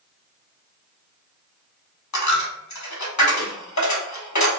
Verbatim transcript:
(no speech)